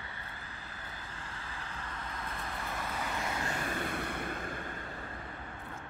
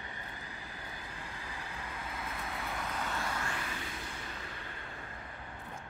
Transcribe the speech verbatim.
(no speech)